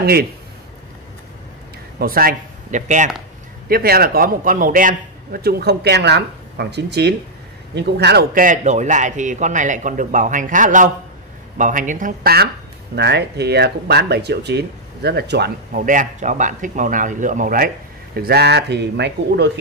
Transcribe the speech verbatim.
nghìn, màu xanh đẹp keng. Tiếp theo là có một con màu đen, nói chung không keng lắm, khoảng chín mươi chín nhưng cũng khá là ok. Đổi lại thì con này lại còn được bảo hành khá là lâu, bảo hành đến tháng tám đấy, thì cũng bán bảy triệu chín, rất là chuẩn. Màu đen cho các bạn thích màu nào thì lựa màu đấy. Thực ra thì máy cũ đôi khi